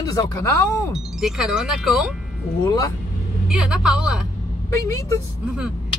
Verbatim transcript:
Bem-vindos ao canal De Carona com Ula e Ana Paula. Bem-vindos!